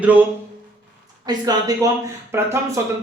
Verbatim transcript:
મિત્રો इसका अंतिम प्रथम स्वतंत्र